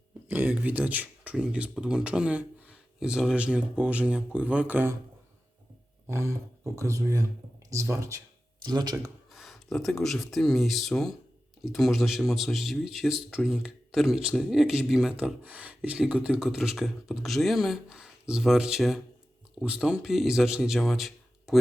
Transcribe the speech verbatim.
Jak widać, czujnik jest podłączony. Niezależnie od położenia pływaka on pokazuje zwarcie. Dlaczego? Dlatego, że w tym miejscu, i tu można się mocno zdziwić, jest czujnik termiczny, jakiś bimetal. Jeśli go tylko troszkę podgrzejemy, zwarcie ustąpi i zacznie działać